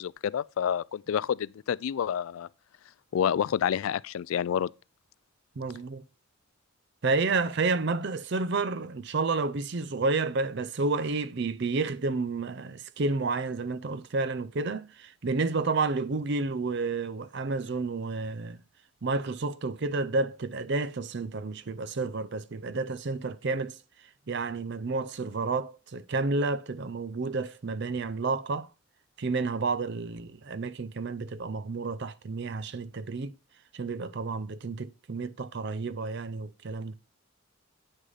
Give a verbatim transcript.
وكده، فكنت باخد الداتا دي و... و... واخد عليها اكشنز يعني وارد. مظبوط. فهي فهي مبدأ السيرفر ان شاء الله لو بي سي صغير، ب- بس هو ايه بي بيخدم سكيل معين زي ما انت قلت فعلا وكده. بالنسبة طبعا لجوجل و- وامازون ومايكروسوفت وكده، ده بتبقى داتا سنتر، مش بيبقى سيرفر بس، بيبقى داتا سنتر كامل. يعني مجموعة سيرفرات كاملة بتبقى موجودة في مباني عملاقة. في منها بعض الأماكن كمان بتبقى مغمورة تحت المياه عشان التبريد، عشان بيبقى طبعا بتنتج كمية طاقة رهيبة يعني والكلام ده.